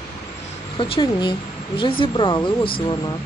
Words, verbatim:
Хоча ні, вже зібрали, ось вона.